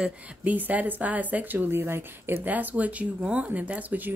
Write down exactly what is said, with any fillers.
be satisfied sexually. Like, if that's what you want and if that's what you